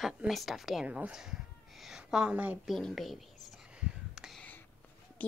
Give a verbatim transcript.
my stuffed animals, all my Beanie Babies.